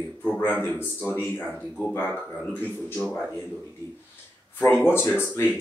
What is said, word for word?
program, they will study, and they go back uh, looking for a job at the end of the day. From what you explained,